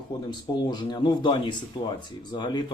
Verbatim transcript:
виходимо з положення, ну в даній ситуації взагалі-то